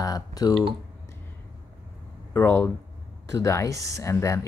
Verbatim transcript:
uh, two roll two dice, and then